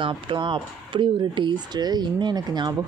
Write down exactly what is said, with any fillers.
சாப்பிட்டோம். அப்படி ஒரு டேஸ்ட்டு இன்னும் எனக்கு ஞாபகம்